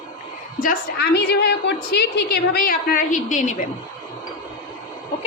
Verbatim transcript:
Just আমি যেভাবে করছি ঠিক এভাবেই আপনারা হিট দিয়ে নেবেন। ওকে,